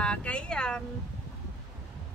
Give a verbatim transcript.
À, cái uh,